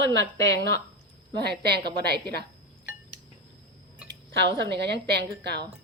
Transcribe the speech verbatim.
คนมักแตงเนาะมาให้แตงกับบ่ได้ติล่ะเฒ่าสำนี้ก็ยังแตงคือเก่า